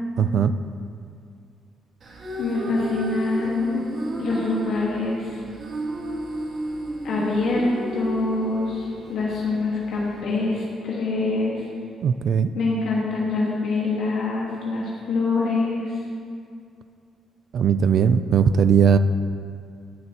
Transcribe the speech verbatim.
Aham. Me parecen los lugares abiertos, las zonas campestres. Ok. Me encantan las velas, las flores. A mí también me gustaría